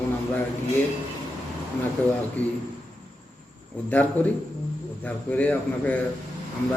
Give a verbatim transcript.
আমরা গিয়ে ওনাকে আর কি উদ্ধার করি উদ্ধার করে আপনাকে আমরা